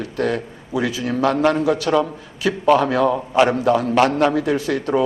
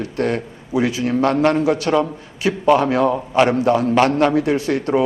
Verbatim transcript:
때 우리 주님 만나는 것처럼 기뻐하며 아름다운 만남이 될 수 있도록